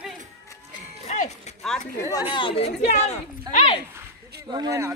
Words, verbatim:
Hey! Hey!